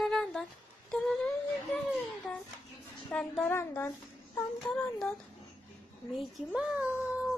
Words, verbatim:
Mickey Mouse.